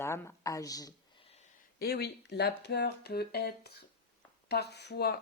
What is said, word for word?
âme agit. Et oui, la peur peut être parfois